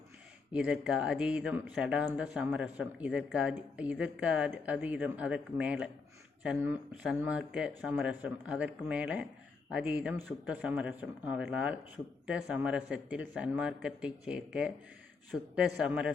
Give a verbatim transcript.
இதற்கு அதீதம் சடாந்த சமரசம். இதற்கு அதி இதற்கு அது அதீதம் அதற்கு மேலே சன் சன்மார்க்க சமரசம். அதற்கு மேலே அதீதம் சுத்த சமரசம். ஆதலால் சுத்த சமரசத்தில் சன்மார்க்கத்தை சேர்க்க சுத்த சமரச